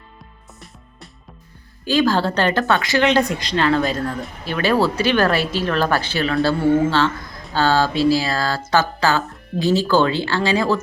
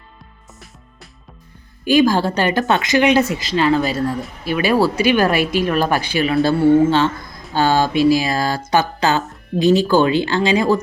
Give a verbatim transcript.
ഈ ഭാഗത്തായിട്ട് പക്ഷികളുടെ സെക്ഷനാണ് വരുന്നത്. ഇവിടെ ഒത്തിരി വെറൈറ്റിയിലുള്ള പക്ഷികളുണ്ട്. മൂങ്ങ, പിന്നെ തത്ത, ഗിനിക്കോഴി, അങ്ങനെ